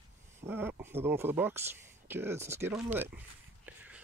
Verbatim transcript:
Uh, another one for the box. Cheers, let's get on with it.